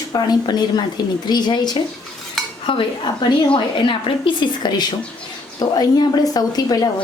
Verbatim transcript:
પાણી પનીરમાંથી નીતરી જાય છે. હવે આ પનીર હોય એને આપણે પીસીસ કરીશું. તો અહીંયા આપણે સૌથી પહેલાં